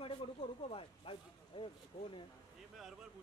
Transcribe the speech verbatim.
को रुको रुको भाई भाई कौन है ये? मैं हर बार